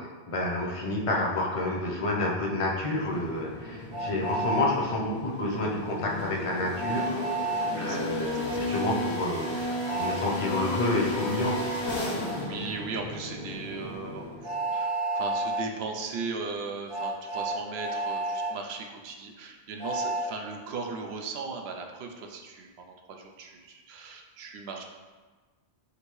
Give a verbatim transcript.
Bah, on finit par avoir quand même besoin d'un peu de nature, heu, j'ai en ce moment, je ressens beaucoup de besoin de contact avec la nature, heu, justement pour, heu, pour me sentir heureux et souriant. Oui, oui, en plus c'est des, heu, enfin se dépenser, heu, enfin trois cents mètres, heu, juste marcher quotidiennement, ça enfin le corps le ressent, hein. Bah, la preuve, toi, si tu pendant trois jours tu tu tu marches